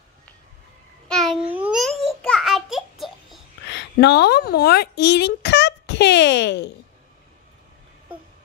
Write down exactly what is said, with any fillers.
No more eating cupcake.